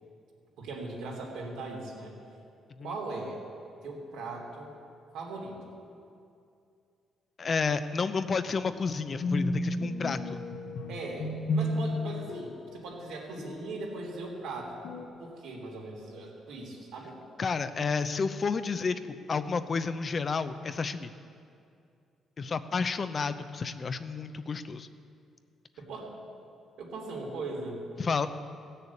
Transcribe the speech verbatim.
Porque é muito engraçado perguntar isso, né. Uhum. Qual é teu prato favorito? É, não, não pode ser uma cozinha favorita, tem que ser tipo um prato. É, mas pode, mas assim, você pode dizer a cozinha e depois dizer o prato. Por quê, mais ou menos, é isso, sabe? Cara, é, se eu for dizer, tipo, alguma coisa no geral, é sashimi. Eu sou apaixonado por sashimi, eu acho muito gostoso. Eu posso, eu posso dizer uma coisa? Fala.